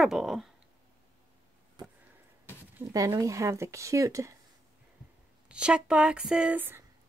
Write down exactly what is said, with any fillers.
Terrible. Then we have the cute check boxes.